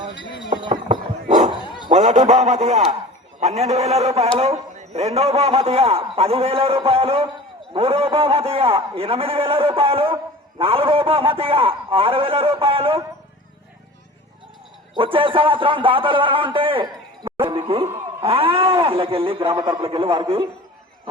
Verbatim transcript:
మొదటి బహుమతిగా పన్నెండు వేల రూపాయలు, రెండవ బహుమతిగా పదివేల రూపాయలు, మూడవ బహుమతిగా ఎనిమిది వేల రూపాయలు, నాలుగవ బహుమతిగా ఆరు వేల రూపాయలు. వచ్చే సంవత్సరం దాతలు ఎవరైనా ఉంటే గ్రామ తరపులకి వెళ్ళి వారికి